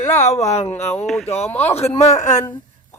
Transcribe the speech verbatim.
ระวังเอาจอหมอขึ้นมาอัน